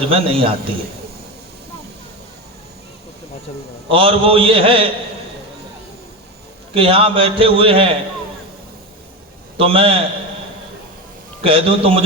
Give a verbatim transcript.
में नहीं आती है, और वो ये है कि यहाँ बैठे हुए हैं तो मैं कह दूं तो मुझे